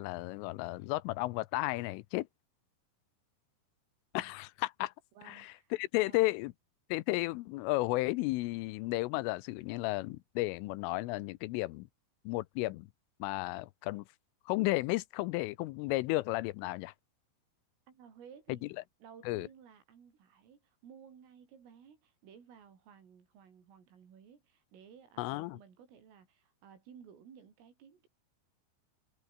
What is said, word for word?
là gọi là rót mật ong vào tai này chết. thế, thế thế thế thế ở Huế thì nếu mà giả sử như là để một nói là những cái điểm, một điểm mà cần không thể miss, không thể không để được là điểm nào nhỉ? Anh vào Huế Hình như thì là đầu ừ tiên là anh phải mua ngay cái vé để vào hoàng hoàng hoàng thành Huế để à, à, mình có thể là à, chiêm ngưỡng những cái kiến